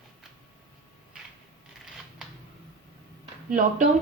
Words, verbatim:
lockdown